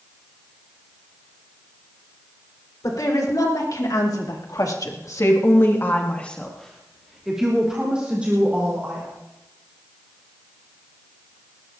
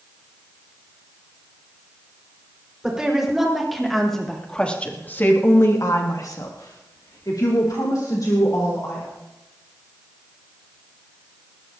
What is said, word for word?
But there is none that can answer that question, save only I myself, if you will promise to do all I ask.